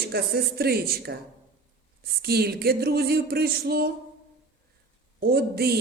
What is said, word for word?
Сестричка. Скільки друзів прийшло? Один.